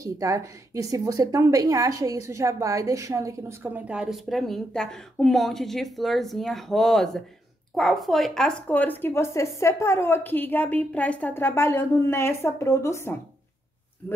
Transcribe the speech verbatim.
aqui, tá? E se você também acha isso, já vai deixando aqui nos comentários pra mim, tá? Um monte de florzinha rosa. Qual foi as cores que você separou aqui, Gabi, pra estar trabalhando nessa produção?